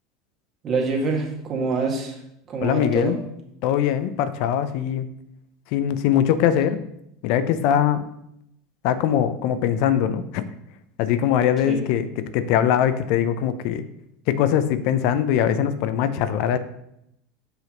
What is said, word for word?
Hola Jeffer, ¿cómo vas? ¿Cómo Hola va todo? Miguel, ¿todo bien? Parchado así, sin, sin mucho que hacer. Mira que está, está como, como pensando, ¿no? Así como varias veces Sí, que, que, que te he hablado y que te digo como que qué cosas estoy pensando y a veces nos ponemos a charlar